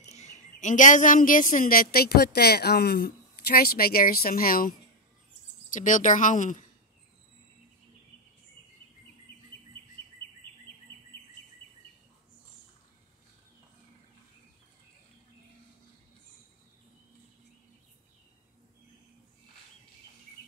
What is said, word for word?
And guys, I'm guessing that they put that um, trash bag there somehow to build their home.